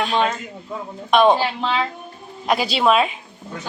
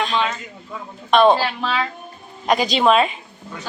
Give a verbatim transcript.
Mar. Oh. Mar. Aka G Mar.